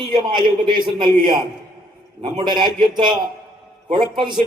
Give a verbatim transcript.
ഉപദേശം നൽകിയാൽ നമ്മുടെ രാജ്യത്ത് കുഴപ്പം